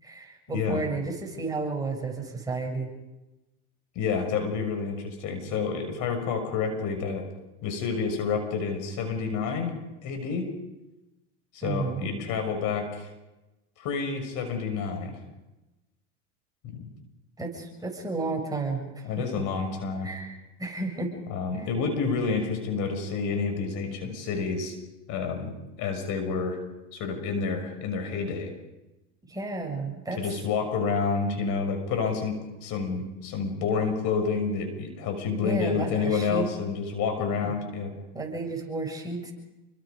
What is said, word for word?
before, Yeah. and then just to see how it was as a society. Yeah, that would be really interesting. So if I recall correctly, that Vesuvius erupted in seventy-nine A D. So Mm-hmm. you'd travel back pre seventy-nine. That's that's a long time. That is a long time. Um, it would be really interesting, though, to see any of these ancient cities um, as they were sort of in their in their heyday. Yeah, To just that's walk around, you know, like put on some some some boring clothing that helps you blend yeah, in with like a anyone else sheet. and just walk around. Yeah. Like they just wore sheets